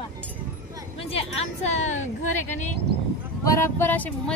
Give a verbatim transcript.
म्हणजे आमचं घर आहे का नाही बराबर असे